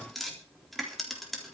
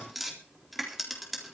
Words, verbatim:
(no speech)